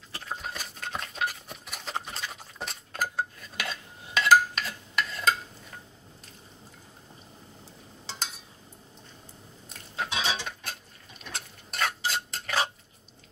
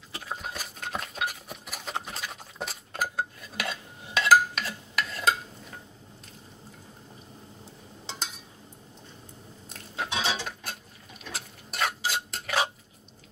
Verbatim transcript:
(no speech)